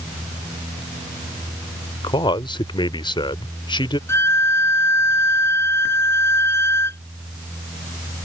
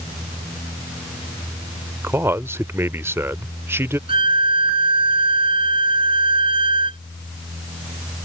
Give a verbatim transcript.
'Cause, it may be said, she did